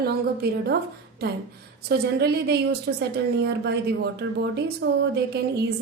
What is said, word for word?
longer period of time. So generally they used to settle nearby the water body, so they can easily